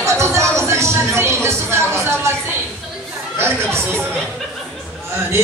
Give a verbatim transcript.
Eu falo vestido, eu falo vestido. Cai na pessoa,